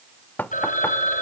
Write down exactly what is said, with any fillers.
(no speech)